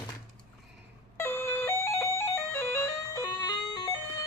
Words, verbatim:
(no speech)